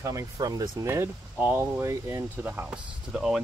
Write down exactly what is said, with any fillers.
coming from this mid all the way into the house, to the O N